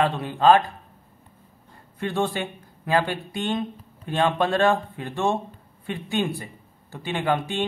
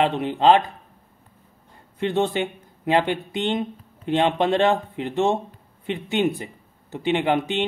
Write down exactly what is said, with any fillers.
दूनी आठ, फिर दो से यहाँ पे तीन, फिर यहाँ पंद्रह, फिर दो, फिर तीन से, तो तीन एकम तीन,